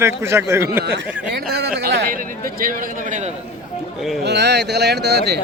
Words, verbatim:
ಖುಷಿ ಆಗ್ತಾ ಇದೆ.